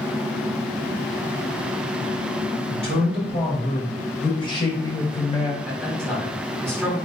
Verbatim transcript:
Turned upon her, which shaking with the man at that time. The strong